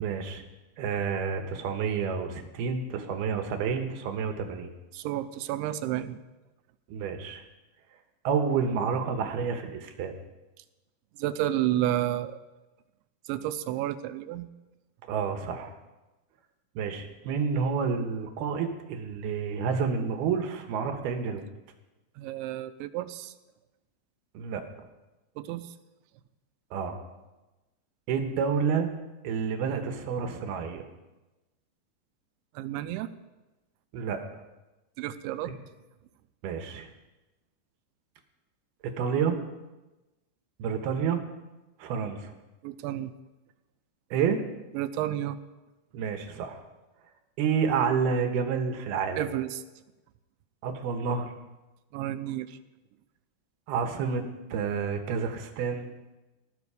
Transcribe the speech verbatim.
ماشي. آه تسعمية وستين، تسعمية وسبعين، تسعمية وتمانين. تسعمية وسبعين. ماشي. أول معركة بحرية في الإسلام. ذات ال ذات الصواري تقريبا. اه صح. ماشي. مين هو القائد اللي هزم المغول في معركة عين جالوت؟ آه بيبرس. لا. قطز. اه. ايه الدولة اللي بدأت الثورة الصناعية؟ ألمانيا. لا. دي اختيارات. ماشي. إيطاليا، بريطانيا، فرنسا. بريطانيا. ايه؟ بريطانيا. ماشي صح. ايه أعلى جبل في العالم؟ إيفرست. أطول نهر؟ نهر النيل. عاصمة كازاخستان؟